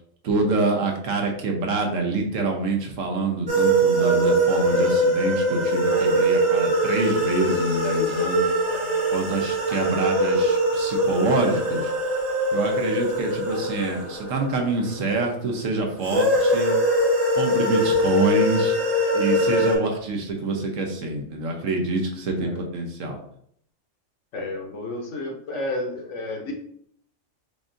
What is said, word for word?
toda a cara quebrada, literalmente falando, dentro da, da forma de acidente que eu tive. Eu quebrei a cara três vezes em dez anos, quanto as quebradas psicológicas, eu acredito que é tipo assim, é, você está no caminho certo, seja forte, compre bitcoins e seja o artista que você quer ser, entendeu? Acredite que você tem potencial. É, eu, eu, é, é,